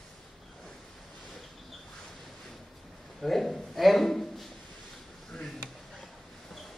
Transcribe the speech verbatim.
Okay, M